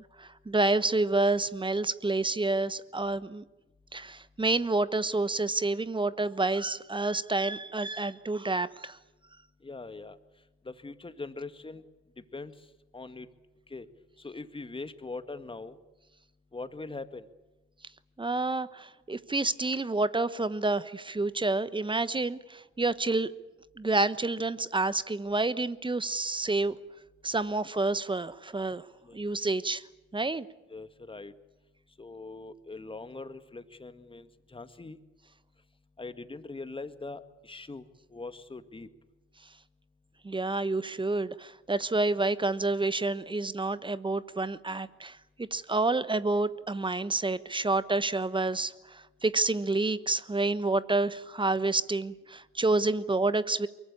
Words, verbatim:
drives rivers, melts glaciers, or main water sources. Saving water buys us time and, and to adapt. Yeah, yeah. The future generation depends on it. Okay. So if we waste water now, what will happen? Uh, if we steal water from the future, imagine your chil- grandchildren's asking, "Why didn't you save some of us for, for Yes. usage?" Right? Yes, right. So a longer reflection means Jhansi, I didn't realize the issue was so deep. Yeah, you should. That's why why conservation is not about one act. It's all about a mindset, shorter showers, fixing leaks, rainwater harvesting, choosing products